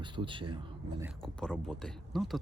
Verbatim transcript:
Ось тут ще в мене купа роботи. Ну, то